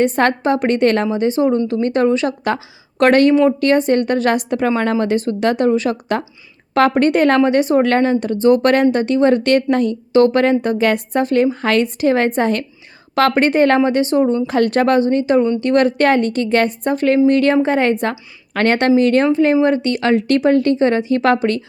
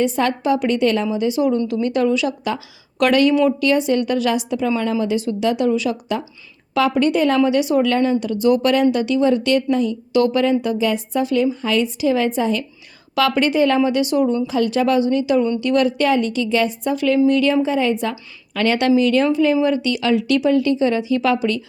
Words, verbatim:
सात पापडी तेलामध्ये सोडून तुम्ही तळू शकता। कढई मोठी असेल तर जास्त प्रमाणामध्ये सुद्धा तळू शकता। पापडी तेलामध्ये सोडल्यानंतर जोपर्यंत ती वरती येत नाही तोपर्यंत गॅसचा फ्लेम हाईच ठेवायचा आहे। पापडी तेलामध्ये सोडून खालच्या बाजूनी तळून ती वरती आली की गॅसचा फ्लेम मीडियम करायचा आणि आता मीडियम फ्लेमवरती अल्टी पलटी करत ही पापडी